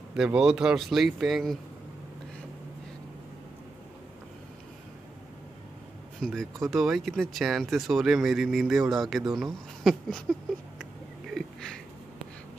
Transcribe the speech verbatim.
They both are sleeping. देखो तो भाई कितने चैन से सो रहे, मेरी नींदें उड़ा के दोनों।